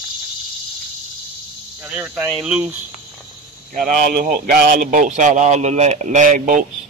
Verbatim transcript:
Got everything loose. Got all the got all the bolts out, all the lag, lag bolts.